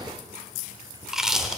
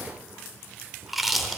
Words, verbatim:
(no speech)